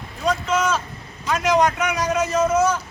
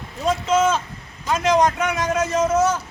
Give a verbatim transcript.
ಇವತ್ತು ಮಾನ್ಯ ವಾಟಾಳ್ ನಾಗರಾಜ್ ಅವರು